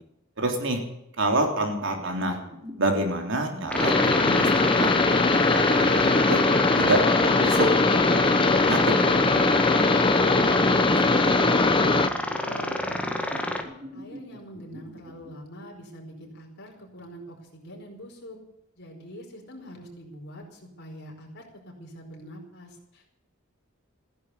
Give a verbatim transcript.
Terus nih, kalau tanpa tanah, bagaimana cara untuk melestarikan akar rumput ini agar tetap bisa menopang lingkungan tuh? Air yang menggenang terlalu lama bisa bikin akar kekurangan oksigen dan busuk. Jadi, sistem harus dibuat supaya akar tetap bisa bernapas.